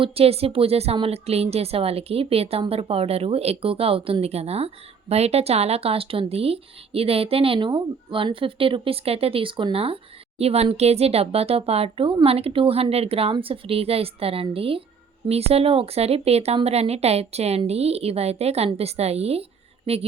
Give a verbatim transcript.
పూజ చేసి పూజ సామాన్లు క్లీన్ చేసే వాళ్ళకి పీతాంబర్ పౌడరు ఎక్కువగా అవుతుంది కదా, బయట చాలా కాస్ట్ ఉంది. ఇదైతే నేను వన్ ఫిఫ్టీ రూపీస్కి అయితే తీసుకున్నా. ఈ వన్ కేజీ డబ్బాతో పాటు మనకి టూ హండ్రెడ్ గ్రామ్స్ ఫ్రీగా ఇస్తారండి. మీషోలో ఒకసారి పీతాంబర్ అని టైప్ చేయండి, ఇవైతే కనిపిస్తాయి మీకు.